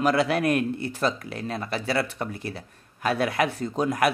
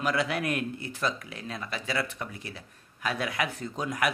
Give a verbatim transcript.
مرة ثانية يتفك، لأن أنا قد جربت قبل كده. هذا الحذف يكون حذف